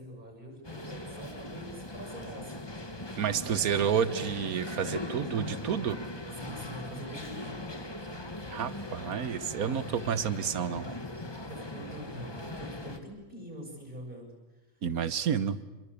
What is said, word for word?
Mas tu zerou de fazer tudo, de tudo? Rapaz, eu não tô com essa ambição, não. Tempinho assim jogando. Imagino.